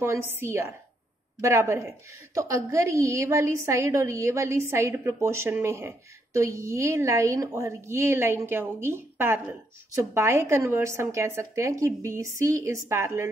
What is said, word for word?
Upon C R बराबर है। तो अगर ये वाली साइड और ये वाली साइड प्रोपोर्शन में है तो ये लाइन और ये लाइन क्या होगी, पैरेलल। सो बाय कन्वर्स हम कह सकते हैं कि बी सी इज पैरेलल